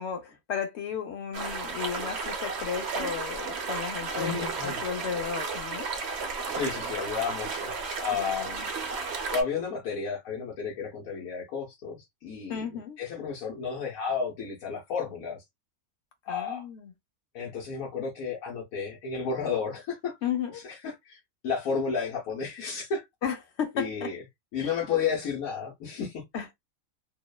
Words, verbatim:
Como para ti un idioma así secreto con la gente a tu alrededor, ¿no? Sí, sí, sí, ayudaba mucho. Ah, había una materia, había una materia que era contabilidad de costos y Ujú. ese profesor no nos dejaba utilizar las fórmulas. Ah, Ah. entonces yo me acuerdo que anoté en el borrador Ujú. la fórmula en japonés y, y no me podía decir nada.